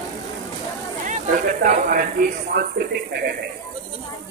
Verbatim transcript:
कलकत्ता महाराज की सांस्कृतिक नगर है।